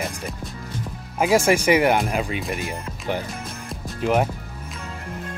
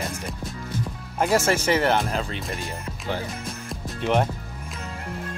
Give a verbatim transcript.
fantastic. I guess I say that on every video, but do I?